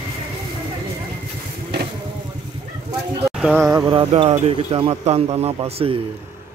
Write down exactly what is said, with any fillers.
Kita berada di Kecamatan Tanah Pasir.